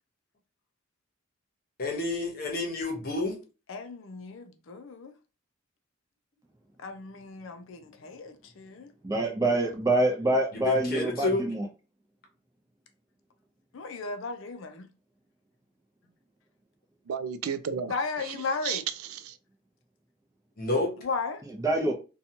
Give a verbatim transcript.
Any any new boo? Any new boo? I mean, I'm being catered to. By by by by by your demon. Not you, by demon. By caterer. Why are you married? Nope. Why? Dayo.